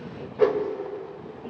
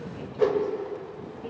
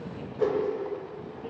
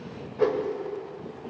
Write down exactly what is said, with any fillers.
(no speech)